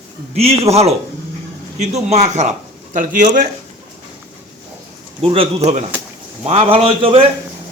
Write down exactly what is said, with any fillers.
বীজ ভালো কিন্তু মা খারাপ, তাহলে কী হবে? গরুটা দুধ হবে না। মা ভালো হইতে হবে,